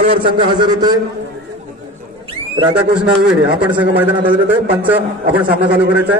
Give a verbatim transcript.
संघ हजर होतोय राधाकृष्ण वेडे. आपण संघ मैदानात हजर होतोय. पंच आपण सामना चालू करायचा आहे.